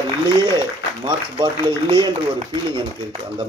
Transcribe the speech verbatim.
இல்லையே மார்க்ஸ் பாட்டில் இல்லையே என்ற ஒரு ஃபீலிங் எனக்கு இருக்குது. அந்த